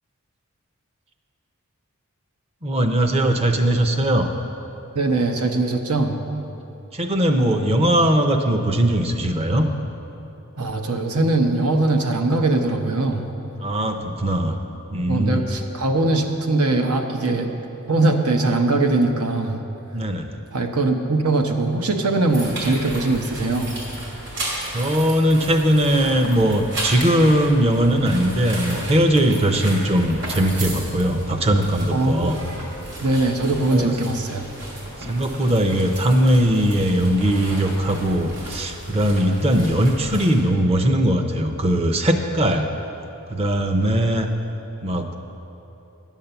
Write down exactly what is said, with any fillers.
어, 안녕하세요. 잘 지내셨어요? 네네, 잘 지내셨죠? 최근에 뭐 영화 같은 거 보신 적 있으신가요? 아, 저 요새는 영화관을 잘 안 가게 되더라고요. 아, 그렇구나. 어, 네, 음, 가고는 싶은데, 아, 이게 코로나 때 잘 안 가게 되니까 네네. 발걸음 끊겨가지고, 혹시 최근에 뭐 재밌게 보신 거 있으세요? 저는 최근에 뭐 지금 영화는 아닌데 뭐 헤어질 결심 좀 재밌게 봤고요. 박찬욱 감독 거. 어, 네네, 저도 그건 재밌게 어, 봤어요. 생각보다 이게 탕웨이의 연기력하고 그다음에 일단 연출이 너무 멋있는 것 같아요. 그 색깔, 그다음에 막